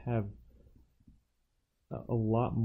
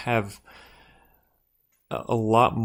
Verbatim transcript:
have a lot